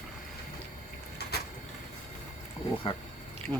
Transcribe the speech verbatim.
โอ้ครับ